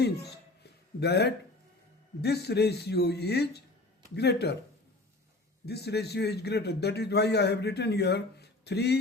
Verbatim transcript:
means that this ratio is greater. This ratio is greater. That is why I have written here three